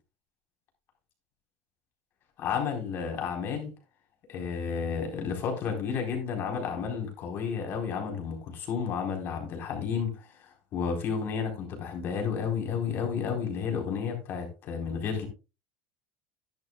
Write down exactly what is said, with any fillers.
عمل أعمال آه، لفترة كبيرة جدا، عمل أعمال قوية أوي، عمل لأم كلثوم وعمل لعبد الحليم. وفي أغنية أنا كنت بحبها له أوي أوي أوي أوي، اللي هي الأغنية بتاعت من غير